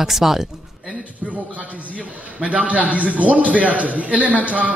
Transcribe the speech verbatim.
Bundestagswahl. Entbürokratisierung. Meine Damen und Herren, diese Grundwerte, die elementar